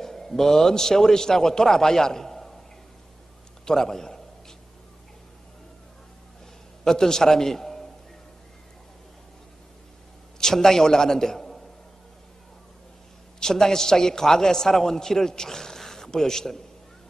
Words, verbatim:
먼 세월이 지나고 돌아봐야 알아요. 돌아봐야 알아요. 어떤 사람이 천당에 올라갔는데요, 천당에서 자기 과거에 살아온 길을 쫙 보여주시더니